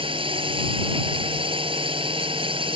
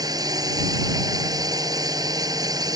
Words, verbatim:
(no speech)